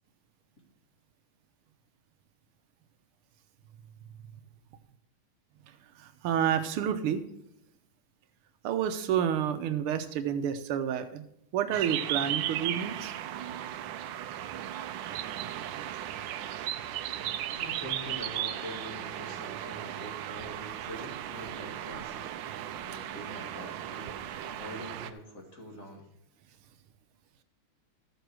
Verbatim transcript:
Uh, absolutely. I was so uh, invested in their survival. What are you planning to do next? I'm thinking about maybe doing something a bit more adventurous, maybe a classic adventure with a bit of a, a bit of avoiding them for too long.